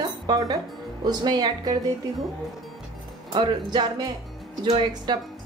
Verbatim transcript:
powder उसमें add कर देती हूँ और जार में जो एक्स्ट्रा